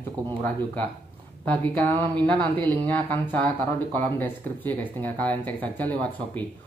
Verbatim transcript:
cukup murah juga. Bagi kalian minat, nanti linknya akan saya taruh di kolom deskripsi guys, tinggal kalian cek saja lewat Shopee.